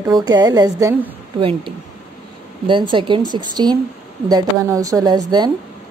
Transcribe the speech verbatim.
वो क्या है, less than twenty. Then second sixteen, that one also less than